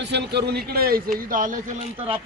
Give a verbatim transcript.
दर्शन करून इकडे यायचं. इथं आल्याच्या नंतर